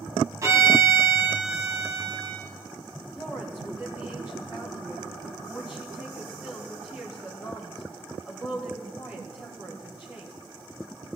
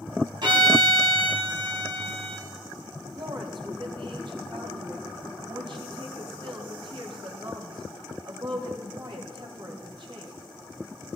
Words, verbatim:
Florence within the ancient boundary, would she take it still with tears that moans, abode in quiet, temperate, and chaste.